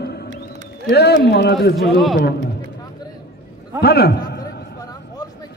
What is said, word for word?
Eng g'alati so'z bo'lmoqda. Qani?